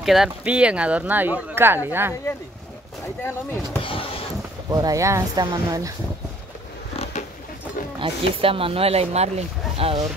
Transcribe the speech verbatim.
Quedar bien adornado y cálido. ¿Ah? Ahí te lo mismo. Por allá está Manuela. Aquí está Manuela y Marlene adornadas.